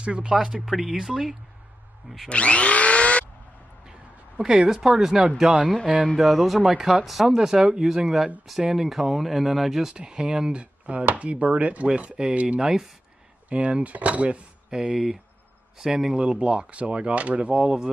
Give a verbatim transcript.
through the plastic pretty easily. Let me show you. Okay, this part is now done, and uh, those are my cuts. I found this out using that sanding cone, and then I just hand uh, deburred it with a knife and with a sanding little block. So I got rid of all of the